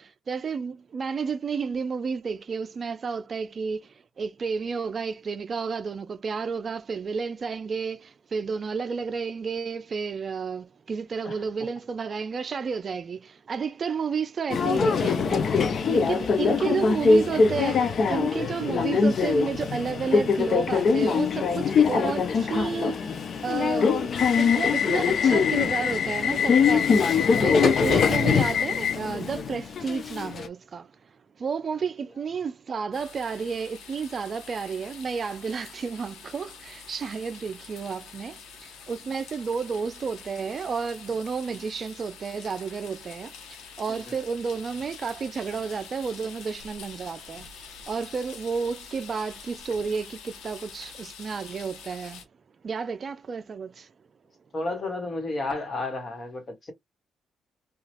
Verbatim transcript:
जैसे मैंने जितनी हिंदी मूवीज देखी है उसमें ऐसा होता है कि एक प्रेमी होगा एक प्रेमिका होगा, दोनों को प्यार होगा, फिर विलेन्स आएंगे, फिर दोनों अलग अलग रहेंगे, फिर अ, किसी तरह वो लोग विलेन्स को भगाएंगे और शादी हो जाएगी। अधिकतर मूवीज तो ऐसे ही होती है। लेकिन इनके जो मूवीज होते हैं इनके जो मूवीज होते हैं इनमें जो अलग अलग लोग आते हैं वो सब कुछ बहुत ही अ, इतना अच्छा किरदार होता है ना सबका। जैसे मुझे याद है द प्रेस्टीज नाम है उसका, वो मूवी इतनी ज्यादा प्यारी है, इतनी ज्यादा प्यारी है, मैं याद दिलाती हूँ आपको, शायद देखी हो आपने। उसमें से दो दोस्त होते हैं और दोनों मैजिशियंस होते हैं, जादूगर होते हैं, और फिर उन दोनों में काफ़ी झगड़ा हो जाता है, वो दोनों दुश्मन बन जाते हैं। और फिर वो उसके बाद की स्टोरी है कि कितना कुछ उसमें आगे होता है। याद है क्या आपको ऐसा कुछ? थोड़ा थोड़ा तो मुझे याद आ रहा है, बट अच्छे